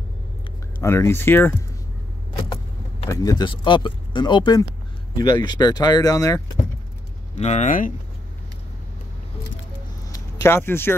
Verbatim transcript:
Underneath here, if I can get this up and open, you've got your spare tire down there. All right. Captain's chair.